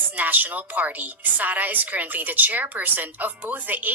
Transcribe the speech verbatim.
National Party. Sara is currently the chairperson of both the